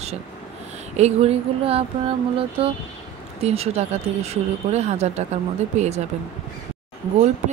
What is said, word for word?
এই ঘড়িগুলো আপনারা মূলত তিনশো টাকা থেকে শুরু করে হাজার টাকার মধ্যে পেয়ে যাবেন। গোল্ড